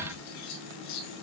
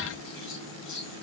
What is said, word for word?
(no speech)